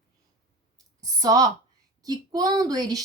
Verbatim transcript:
Só que quando eles